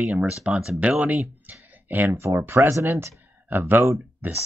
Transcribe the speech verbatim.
and responsibility. And for president, a vote the